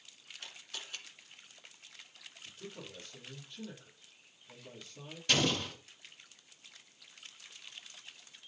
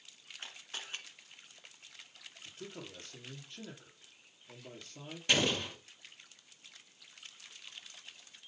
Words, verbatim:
He took a lesson in Chinnakut, and by sight